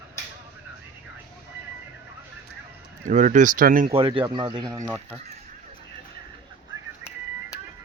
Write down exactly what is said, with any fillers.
এবার একটু standing quality আপনারা দেখে নেন নটটা।